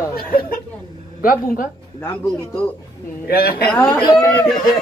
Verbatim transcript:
Gabung kah? Gabung gitu.